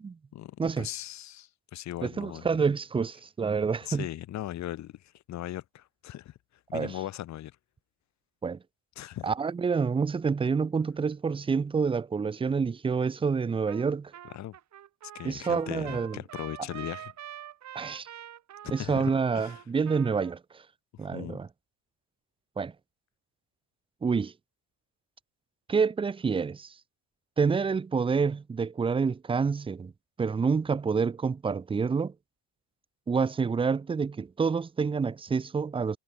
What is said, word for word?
No sé, Pues, pues le igual, estoy vamos. buscando excusas, la verdad. Sí, no, yo el Nueva York. A ver, Mínimo vas a Nueva York. bueno. Ah, mira, un setenta y uno punto tres por ciento de la población eligió eso de Nueva York. Claro. Es que hay Eso gente habla, que aprovecha el viaje. eso habla bien de Nueva York, la Ujú. verdad. Bueno, uy, ¿qué prefieres? ¿Tener el poder de curar el cáncer, pero nunca poder compartirlo? ¿O asegurarte de que todos tengan acceso a los